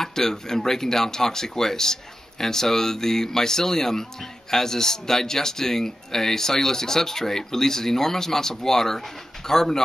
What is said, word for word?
active in breaking down toxic waste. And so the mycelium, as it's digesting a cellulosic substrate, releases enormous amounts of water, carbon dioxide,